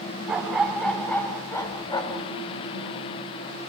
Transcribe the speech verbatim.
(no speech)